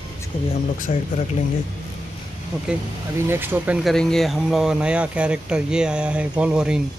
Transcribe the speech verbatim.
इसको भी हम लोग साइड पर रख लेंगे। ओके, अभी नेक्स्ट ओपन करेंगे हम लोग नया कैरेक्टर, ये आया है वोल्वरिन।